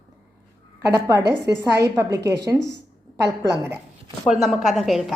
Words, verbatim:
കടപ്പാട് സിസായി പബ്ലിക്കേഷൻസ് പൽക്കുളങ്ങര. ഇപ്പോൾ നമുക്കത് കേൾക്കാം.